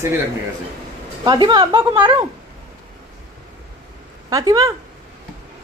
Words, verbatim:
से भी रखनी है। फातिमा अब्बा को मारो, फातिमा